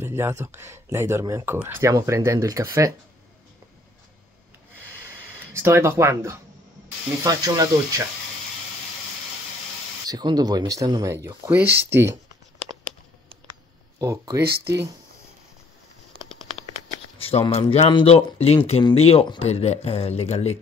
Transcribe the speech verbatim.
svegliato, lei dorme ancora. Stiamo prendendo il caffè. Sto evacuando. Mi faccio una doccia. Secondo voi mi stanno meglio questi o questi? Sto mangiando link in bio per eh, le gallette.